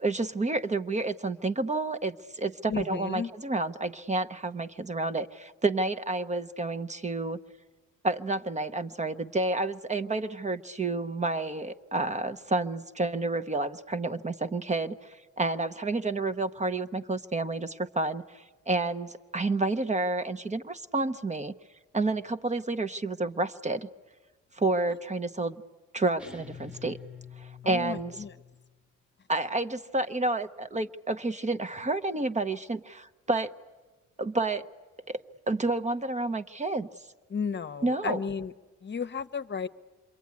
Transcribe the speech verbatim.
It's just weird they're weir it's unthinkable, it's it's stuff I don't want my Mhm. kids around, I can't have my kids around it. The night I was going to uh, not the night, I'm sorry, the day I was I invited her to my, uh, son's gender reveal, I was pregnant with my second kid, and I was having a gender reveal party with my close family just for fun, and I invited her, and she didn't respond to me, and then a couple days later, she was arrested for trying to sell drugs in a different state, Oh my and goodness. I I just thought, you know, uh, like, okay, she didn't hurt anybody, she didn't but but, eh, do I want that around my kids? No, I No. mean, you have the right